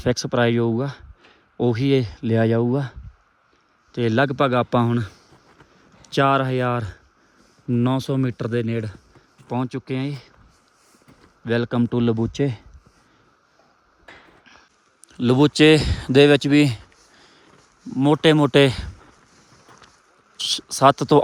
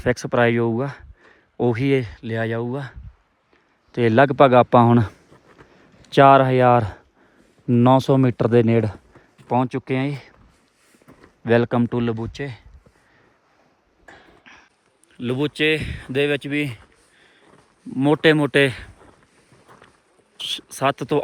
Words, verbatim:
Fix price ਹੋਊਗਾ ਉਹੀ ਲਿਆ ਜਾਊਗਾ। ਅਤੇ ਲਗਭਗ ਆਪਾਂ ਹੁਣ ਚਾਰ ਹਜ਼ਾਰ ਨੌ ਸੌ ਮੀਟਰ ਦੇ ਨੇੜ ਪਹੁੰਚ ਚੁੱਕੇ ਹਾਂ ਜੀ। Welcome to ਲਬੂਚੇ। ਲਬੂਚੇ ਦੇ ਵਿੱਚ ਵੀ ਮੋਟੇ ਮੋਟੇ ਸੱਤ ਤੋਂ